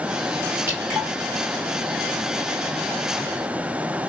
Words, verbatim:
(no speech)